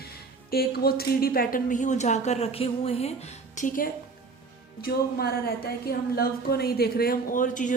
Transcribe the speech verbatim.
एक वो three D pattern में ही उलझा कर रखे हुए हैं, ठीक है। जो हमारा रहता है कि हम लव को नहीं देख रहे, हम और चीज़ों